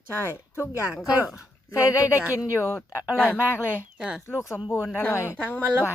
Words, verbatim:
ใช่ทุกอย่างก็เคยได้ได้กินอยู่อร่อยมากเลยลูกสมบูรณ์อร่อยทั้งมะละ